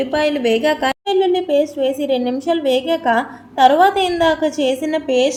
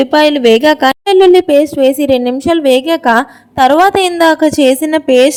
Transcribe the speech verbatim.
ఉల్లిపాయలు వేగాక నుండి పేస్ట్ వేసి రెండు నిమిషాలు వేగాక తర్వాత ఇందాక చేసిన పేస్ట్